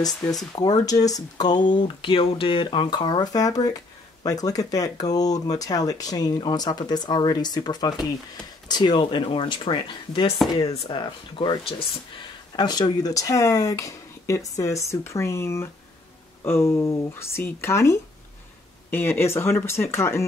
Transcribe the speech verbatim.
It's this gorgeous gold gilded Ankara fabric. Like, look at that gold metallic sheen on top of this already super funky teal and orange print. This is uh, gorgeous. I'll show you the tag. It says Supreme Osikani, and it's one hundred percent cotton.